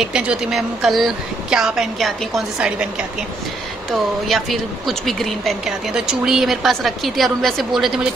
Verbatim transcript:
देखते हैं ज्योति मैम कल क्या पहन के आती हैं, कौन सी साड़ी पहन के आती हैं, तो या फिर कुछ भी ग्रीन पहन के आती हैं। तो चूड़ी ये मेरे पास रखी थी, अरुण वैसे बोल रहे थे मुझे